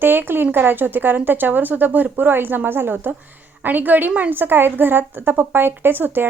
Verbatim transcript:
ते क्लीन करायचे होते, कारण त्याच्यावर सुद्धा भरपूर ऑइल जमा झालं होतं. आणि गडी माणसं काय आहेत घरात, आता पप्पा एकटेच होते